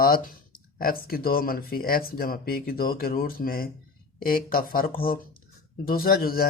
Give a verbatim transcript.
X की दो मनफी एक्स जमा पी की दो के रूट्स में एक का फ़र्क हो। दूसरा जुज़ा